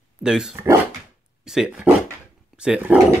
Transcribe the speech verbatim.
Deuce. Sit. Sit.